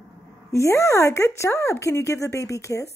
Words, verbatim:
Yeah, good job. Can you give the baby a kiss?